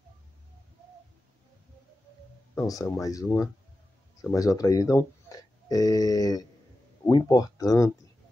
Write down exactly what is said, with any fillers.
Não, saiu mais uma. Saiu mais uma traíra. Então, é, o importante